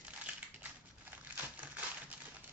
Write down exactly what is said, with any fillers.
(no speech)